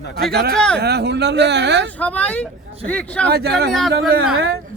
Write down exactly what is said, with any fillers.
ঠিক আছে, হ্যাঁ হুন্ডা ले आए সবাই রিকশা নিয়ে আসবেন না।